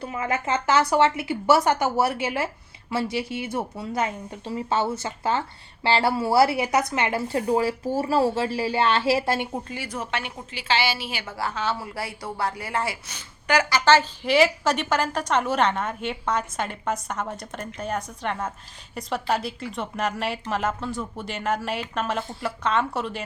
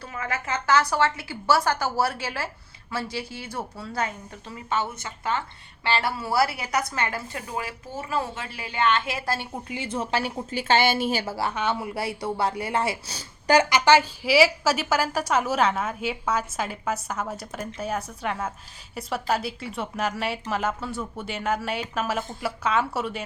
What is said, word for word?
तुम्हाला की आता असं वाटलं की बस आता वर गेलोय म्हणजे ही झोपून जाईन. तर तुम्ही पाहू शकता मॅडम वर येताच मॅडमचे डोळे पूर्ण उघडलेले आहेत आणि कुठली झोप आणि कुठली काय. आणि हे बघा हा मुलगा इथं उभारलेला आहे. तर आता हे कधीपर्यंत चालू राहणार, हे पाच साडेपाच सहा वाजेपर्यंत हे असंच राहणार. हे स्वतः देखील झोपणार नाहीत, मला पण झोपू देणार नाहीत ना, मला कुठलं काम करू देणार